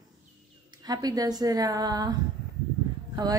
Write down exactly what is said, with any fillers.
Happy Dasara. How are